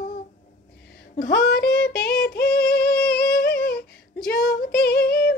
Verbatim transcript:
ঘরে বেঁধে যদি